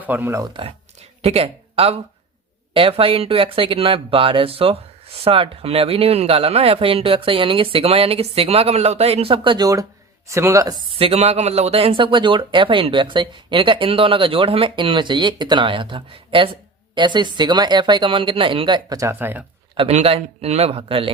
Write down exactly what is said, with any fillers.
Formula होता है। ठीक है, अब एफ आई इंटू एक्स आई कितना है, बारह सौ साठ। हमने अभी नहीं निकाला ना एफ आई इंटू एक्स आई, यानी कि सिग्मा, यानी कि सिग्मा का मतलब होता है इन सब का जोड़, सिग्मा सिग्मा का मतलब होता है इन सब का जोड़, एफ आई इंटू एक्स आई, इनका इन दोनों का जोड़ हमें इनमें चाहिए, इतना आया था। ऐसे ऐसे सिग्मा एफ आई का मान कितना, इनका पचास आया। अब इनका इनमें भाग कर लेंगे।